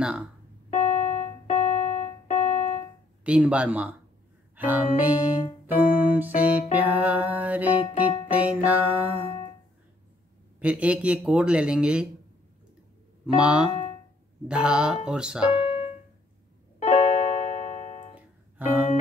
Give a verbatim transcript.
ना, तीन बार माँ। हमें तुमसे प्यार कितना, फिर एक ये कोड ले लेंगे, माँ, धा और सा। हम